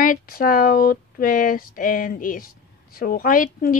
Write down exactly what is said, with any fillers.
north, south, west, and east. So, kahit hindi